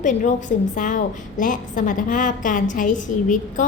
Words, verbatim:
เป็นโรคซึมเศร้าและสมรรถภาพการใช้ชีวิตก็